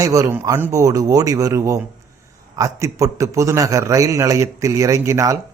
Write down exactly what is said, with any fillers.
அனைவரும் அன்போடு ஓடி வருவோம். அத்திப்பட்டு புதுநகர் ரயில் நிலையத்தில் இறங்கினால்